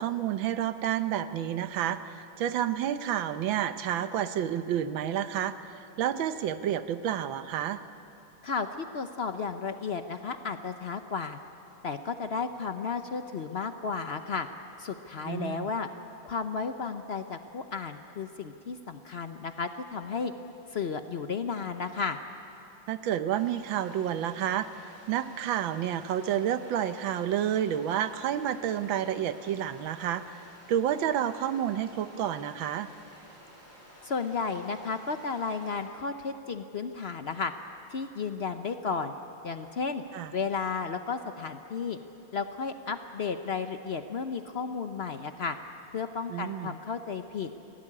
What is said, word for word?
ข้อมูลให้รอบด้านแบบนี้นะคะจะทำให้ข่าวเนี่ยช้ากว่าสื่ออื่นๆไหมล่ะคะแล้วจะเสียเปรียบหรือเปล่าอะคะข่าวที่ตรวจสอบอย่างละเอียดนะคะอาจจะช้ากว่าแต่ก็จะได้ความน่าเชื่อถือมากกว่าค่ะสุดท้ายอืมแล้วว่าความไว้วางใจจากผู้อ่านคือสิ่งที่สำคัญนะคะที่ทำให้สื่ออยู่ได้นานนะคะ ถ้าเกิดว่ามีข่าวด่วนล่ะคะนักข่าวเนี่ยเขาจะเลือกปล่อยข่าวเลยหรือว่าค่อยมาเติมรายละเอียดทีหลังล่ะคะหรือว่าจะรอข้อมูลให้ครบก่อนนะคะส่วนใหญ่นะคะก็จะรายงานข้อเท็จจริงพื้นฐานนะคะที่ยืนยันได้ก่อนอย่างเช่นอ่ะเวลาแล้วก็สถานที่แล้วค่อยอัปเดตรายละเอียดเมื่อมีข้อมูลใหม่อะค่ะเพื่อป้องอืกันม ความเข้าใจผิด